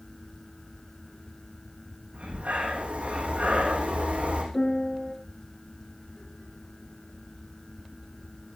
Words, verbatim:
(no speech)